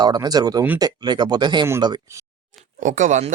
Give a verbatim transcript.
రావడమే జరుగుతుంది. ఉంటే లేకపోతే ఏముండదు. ఒక వంద